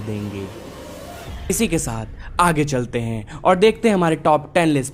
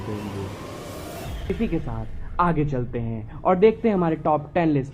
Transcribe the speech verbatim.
देंगे। इसी के साथ आगे चलते हैं और देखते हैं हमारे टॉप टेन लिस्ट